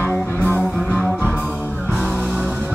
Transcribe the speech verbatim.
(no speech)